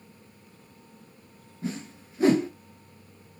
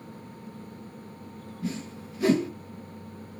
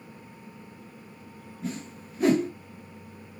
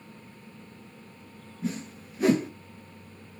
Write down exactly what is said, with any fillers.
(no speech)